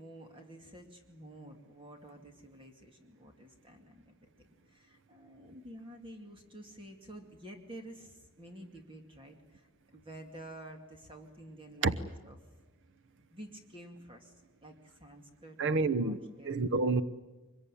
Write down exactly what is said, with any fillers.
more research more what are the civilization, what is that and everything. And yeah, they used to say so. Yet there is many debate, right? Whether the South Indian language of which came first, like Sanskrit I or mean, there's Hindi. no